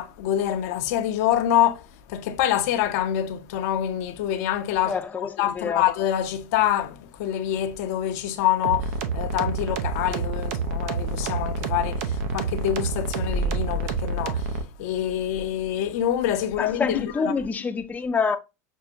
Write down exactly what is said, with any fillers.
godermela sia di giorno, perché poi la sera cambia tutto, no? Quindi tu vedi anche la- Certo, questo è l'altro vero. lato della città, quelle viette dove ci sono eh, tanti locali, dove insomma, magari possiamo anche fare qualche degustazione di vino, perché no? E in Umbria Ma sicuramente senti, tu mi dicevi prima